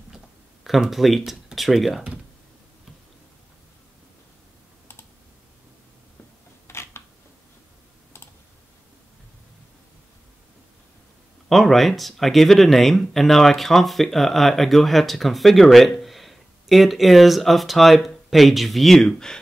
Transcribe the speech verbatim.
complete trigger. All right, I gave it a name, and now I, config uh, I, I go ahead to configure it. It is of type page view.